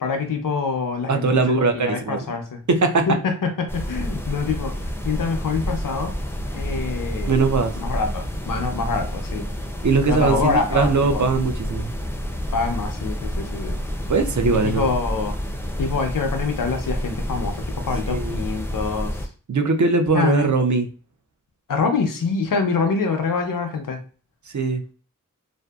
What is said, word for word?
para que tipo la A gente toda la se pura motiva a carísimo. disfrazarse. No, tipo, mientras mejor disfrazado, eh, Menos vas. más barato. Bueno, más barato, sí. Y los que Pero se van tampoco sin barato, disfraz luego tipo, pagan muchísimo. pagan más, sí, sí, sí, sí. Puede ser Y igual, ¿no? tipo, tipo, hay que ver para invitarle así a gente famosa, tipo Pablito Sí. Pintos. Yo creo que le puedo Ya, hablar a mi- Romy. a Romy, sí, hija, mi Romy le re va a llevar gente. Sí.